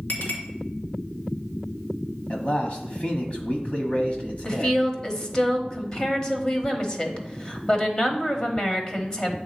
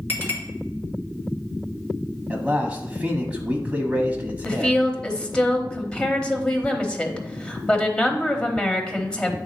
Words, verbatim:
At last, the phoenix weakly raised its head. The field is still comparatively limited, but a number of Americans have